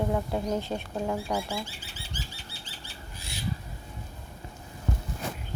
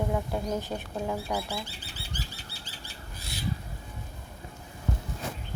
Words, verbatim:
ব্লগটা এখানেই শেষ করলাম। টাটা।